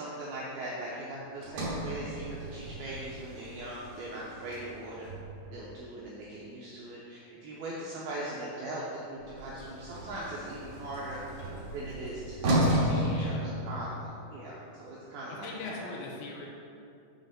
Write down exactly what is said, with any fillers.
something like that, like you have those type of ways, even if teach babies when they're young, if they're not afraid of water, they'll do it and they get used to it. If you wait till somebody's an adult to go to how to swim, sometimes it's even harder than it is to, to teach a, a toddler. Yeah, so it's kind of I like think that's that. more the theory.